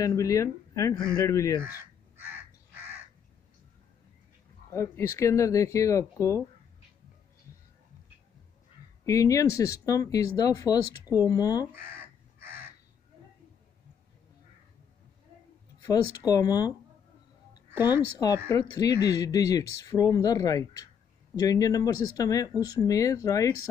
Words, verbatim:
ten billion and hundred billion. अब इसके अंदर देखिएगा आपको, Indian system is the first coma first comma comes after three digits from the right. जो Indian number system है उसमें राइट